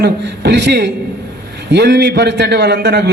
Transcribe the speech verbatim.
పిలిచి ఏంది మీ పరిస్థితి అంటే వాళ్ళందరూ నాకు